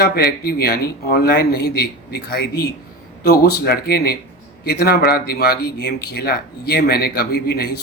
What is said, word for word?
आप एक्टिव यानी ऑनलाइन नहीं देख दिखाई दी तो उस लड़के ने कितना बड़ा दिमागी गेम खेला ये मैंने कभी भी नहीं